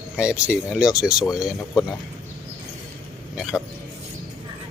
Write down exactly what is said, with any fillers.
ให้ เอฟ ซี นะเลือกสวยๆเลยนะทุกคนนะนะครับ